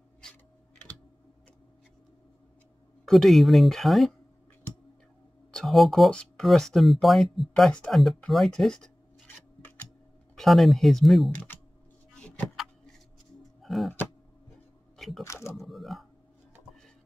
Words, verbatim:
Good evening, Kay. To Hogwarts, best and, best and the brightest. Planning his move. Ah.